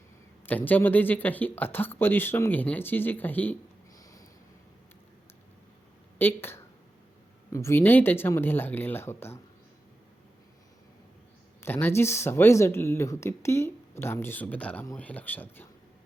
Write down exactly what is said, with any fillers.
त्यांच्यामध्ये जे काही अथक परिश्रम घेण्याची जे काही एक विनय त्याच्यामध्ये लागलेला होता, त्यांना जी सवय जडलेली होती ती रामजी सुभेदारामुळे हे लक्षात घ्या.